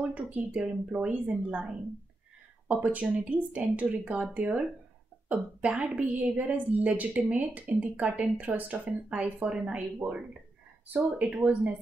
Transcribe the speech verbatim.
to keep their employees in line. Opportunities tend to regard their uh, bad behavior as legitimate in the cut and thrust of an eye for an eye world. So it was necessary